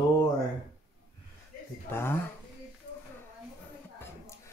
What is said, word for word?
Door. Diba?